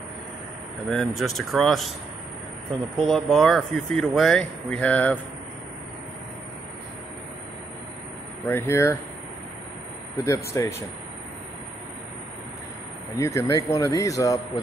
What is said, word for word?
And then just across from the pull-up bar, a few feet away, we have right here the dip station. And you can make one of these up with